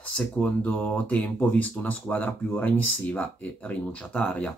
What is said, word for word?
secondo tempo, visto una squadra più remissiva e rinunciataria.